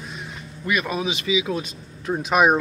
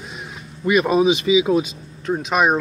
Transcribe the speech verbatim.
We have owned this vehicle its entire